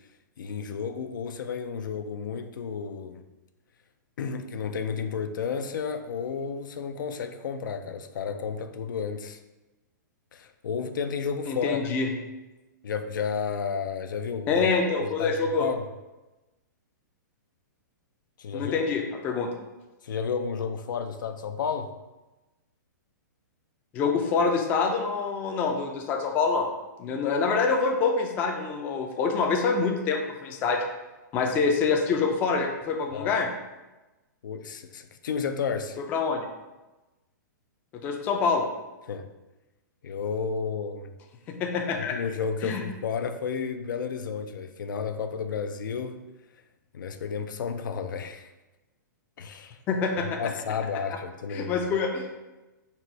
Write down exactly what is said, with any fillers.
E em jogo, ou você vai em um jogo muito que não tem muita importância, ou você não consegue comprar, cara. Os caras compram tudo antes. Ou tenta em jogo fora, né? Entendi. Já, já, já viu É, então, quando é curiosidade de jogo. jogo? Você já Não viu, entendi a pergunta. você já viu algum jogo fora do estado de São Paulo? Jogo fora do estado, não, não do, do estado de São Paulo, não. Eu- Na verdade, eu vou pouco em estádio. não- A última vez faz muito tempo que eu fui em estádio. Mas você, você assistiu o jogo fora? Já foi pra algum Não. lugar? O- Que time você torce? Foi pra onde? Eu torço pro São Paulo. Eu. O último jogo que eu fui fora foi Belo Horizonte, velho. Final da Copa do Brasil. E nós perdemos pro São Paulo, velho. Ano passado, acho, se eu não me Mas engano. foi,